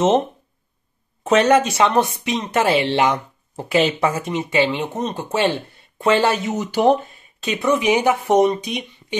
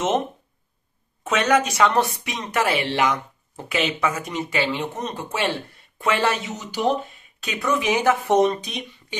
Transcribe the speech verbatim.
quella diciamo spintarella, ok? Passatemi il termine, comunque quel, quell'aiuto che proviene da fonti